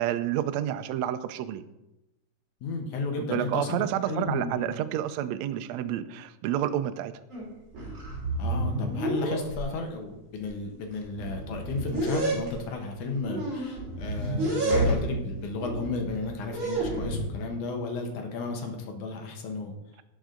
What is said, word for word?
آآ لغة تانية عشان ليها علاقة بشغلي. إمم، حلو واخد جدًا، بالك، أنت آه، أصلًا فأنا ساعات باتفرّج على بتتكلم على أفلام كده أصلًا بالEnglish يعني بال باللغة الأم بتاعتها. آه، طب هل لاحظت بقى فرق و بين ال بين الطريقتين في المشاهدة، اللي هو أنت تتفرّج على فيلم آآ زي ما أنت قُلت لي بال باللغة الأم بما إنك عارف English كويس والكلام ده، والّا الترجمة مثلًا بتفضّلها أحسن و